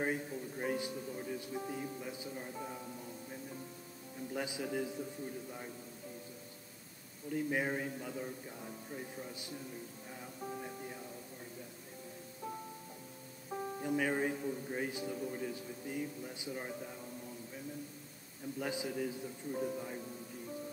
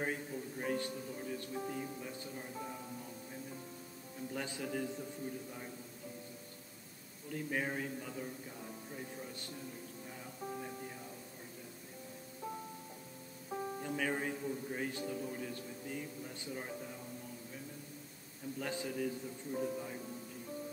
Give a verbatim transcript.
Mary, full of grace, the Lord is with thee. Blessed art thou among women, and blessed is the fruit of thy womb, Jesus. Holy Mary, Mother of God, pray for us sinners now and at the hour of our death. Amen. Hail Mary, full of grace, the Lord is with thee. Blessed art thou among women, and blessed is the fruit of thy womb, Jesus.